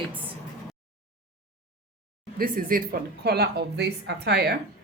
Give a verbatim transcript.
This is it for the color of this attire.